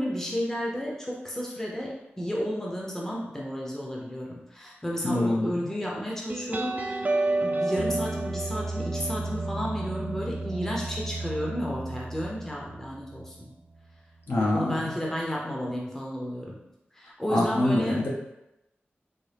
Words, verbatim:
Bir şeylerde çok kısa sürede iyi olmadığım zaman demoralize olabiliyorum. Böyle mesela o Hımm. örgüyü yapmaya çalışıyorum. Yarım saatimi, bir saatimi, iki saatimi falan veriyorum. Böyle iğrenç bir şey çıkarıyorum ya ortaya. Diyorum ki ya lanet olsun. Bunu Ha. belki de ben yapmamalıyım falan oluyorum. O yüzden Anladım. böyle